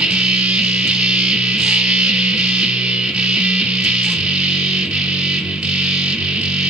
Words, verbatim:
(no speech)